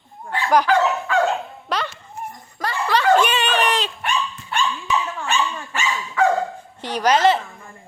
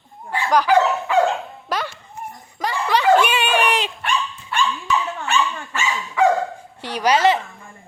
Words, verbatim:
വാ വാ വാ വാ. ഇവള്